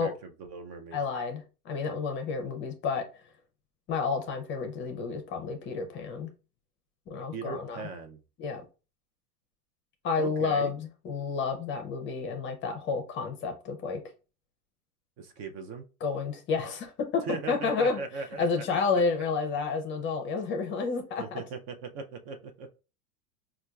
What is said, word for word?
Picture of the Little Mermaid. I lied. I mean, that was one of my favorite movies, but my all-time favorite Disney movie is probably Peter Pan. When I was Peter growing Pan. Up. Yeah. I okay. loved, loved that movie and like that whole concept of like escapism. Going to, yes. As a child, I didn't realize that. As an adult, yes, I realized that.